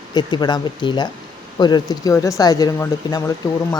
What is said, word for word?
എത്തിപ്പെടാൻ പറ്റിയില്ല. ഓരോരുത്തർക്കും ഓരോ സാഹചര്യം കൊണ്ട് പിന്നെ നമ്മൾ ടൂർ